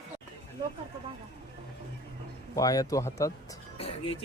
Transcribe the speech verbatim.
पायात व हातात